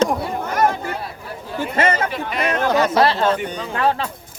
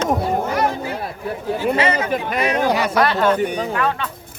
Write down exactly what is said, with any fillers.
ติดแท้ครับติดแท้